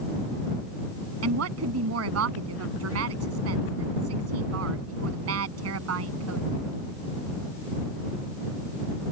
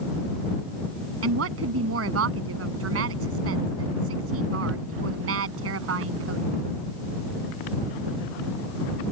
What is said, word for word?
And what could be more evocative of dramatic suspense than sixteen bars before the mad, terrifying code blue?